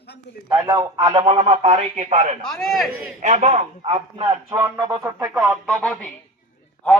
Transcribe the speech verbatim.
তাহলে আলেম ওলামা পারে কি পারে না? এবং আপনার চুয়ান্ন বছর থেকে অদ্যাবধি